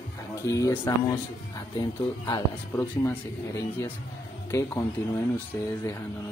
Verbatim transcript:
Aquí estamos atentos a las próximas sugerencias que continúen ustedes dejándonos.